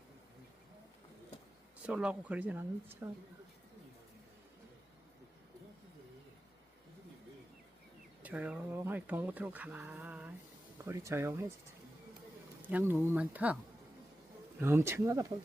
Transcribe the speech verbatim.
쏠라고 그러진 않죠. 조용하게 동고 틀고 가만히 거리 조용해지죠. 양 너무 많다. 엄청나다.